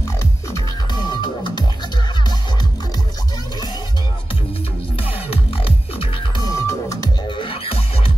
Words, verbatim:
(no speech)